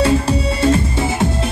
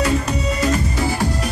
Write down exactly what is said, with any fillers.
(no speech)